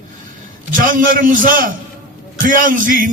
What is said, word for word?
Canlarımıza kıyan zihin